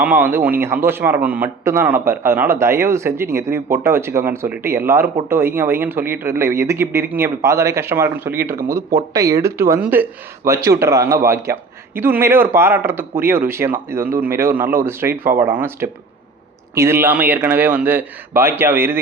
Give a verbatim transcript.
அம்மா வந்து நீங்கள் சந்தோஷமாக இருக்கணும்னு மட்டும்தான் நினைப்பார். அதனால் தயவு செஞ்சு நீங்கள் திரும்பி பொட்டை வச்சுக்கோங்கன்னு சொல்லிட்டு எல்லாரும் பொட்டை வைங்க வைங்கன்னு சொல்லிட்டு இல்லை, எதுக்கு இப்படி இருக்கீங்க, இப்படி பார்த்தாலே கஷ்டமாக இருக்குன்னு சொல்லிட்டு இருக்கும்போது பொட்டை எடுத்து வந்து வச்சு விட்டுறாங்க பாக்கியா. இது உண்மையிலே ஒரு பாராட்டுறதுக்குரிய ஒரு விஷயம் தான். இது வந்து உண்மையிலே ஒரு நல்ல ஒரு ஸ்ட்ரெயிட் ஃபார்வர்டான ஸ்டெப். இது இல்லாமல் ஏற்கனவே வந்து பாக்கியாவை இறுதி